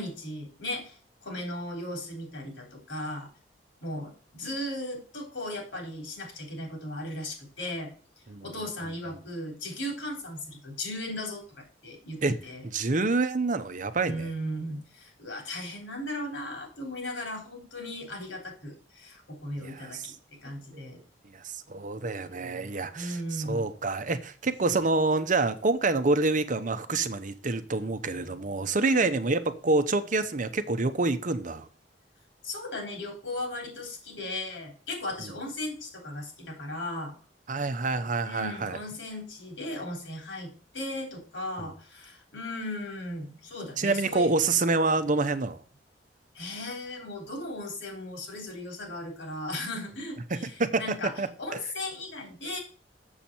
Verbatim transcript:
日ね米の様子見たりだとか、もうずっとこうやっぱりしなくちゃいけないことがあるらしくて、お父さん曰く時給換算するとじゅうえんだぞとかって言ってて、えじゅうえんなのやばいね。うんうわ大変なんだろうなと思いながら、本当にありがたくお米をいただきって感じで。いやそうだよね。いや、うん、そうか。え結構そのじゃあ今回のゴールデンウィークはまあ福島に行ってると思うけれども、それ以外にもやっぱこう長期休みは結構旅行行くんだ。そうだね、旅行は割と好きで、結構私温泉地とかが好きだから、はいはいはいはいはい、うん、温泉地で温泉入ってとか、うん、うんそうだね。ちなみにこうおすすめはどの辺なの？えー、もうどの温泉もそれぞれ良さがあるからなんか温泉以外で